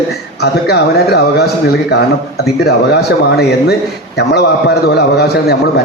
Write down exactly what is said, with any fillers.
അതൊക്കെ അവനായിട്ട് ഒരു അവകാശം നിങ്ങൾക്ക് കാണണം, അതിൻ്റെ ഒരു അവകാശമാണ് എന്ന് നമ്മളെ വാപ്പാരത് പോലെ അവകാശം നമ്മൾ